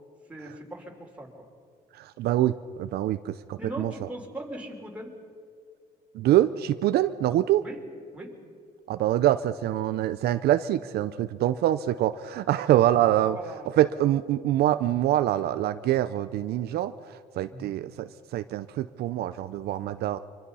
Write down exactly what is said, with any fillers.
C'est c'est parfait pour ça, quoi. Bah oui, euh, bah oui, que c'est Sinon, complètement tu ça. penses quoi de Shippuden? De Shippuden, Naruto? Oui, oui. Ah bah regarde, ça c'est un, c'est un classique, c'est un truc d'enfance quoi. Voilà. euh, Voilà. En fait, m- m- moi, moi la, la, la guerre des ninjas, ça a Mhm. été, ça, ça a été un truc pour moi, genre de voir Madara